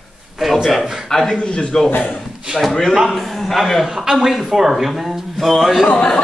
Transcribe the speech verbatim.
Hey, okay, I think we should just go home. Like, really? I'm, I'm waiting for a real man. Oh, are you?